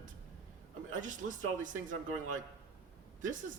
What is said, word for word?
I mean, I just listed all these things and I'm going like, this is